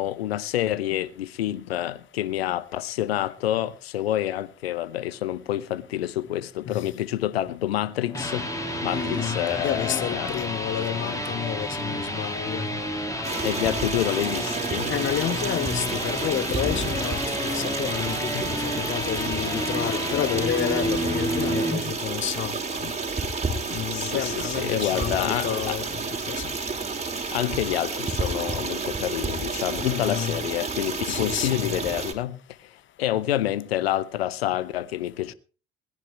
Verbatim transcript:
una serie di film che mi ha appassionato, se vuoi anche, vabbè, io sono un po' infantile su questo, però mi è piaciuto tanto Matrix. Matrix è... Io ho visto il primo, quello del novantanove, se non sbaglio. E gli altri due non li hai visti? Eh, non li ho ancora visti, per quello che trovo su Matrix, sapere non più che ho tentato di, di trovare, però dovrei vederlo perché il film mi è piaciuto un sacco. Sì, sì, guarda, tanto... anche gli altri sono molto carini, diciamo, tutta la serie, quindi ti consiglio di vederla. E ovviamente l'altra saga che mi è piaciuta